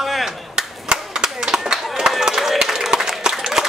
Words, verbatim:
Amen.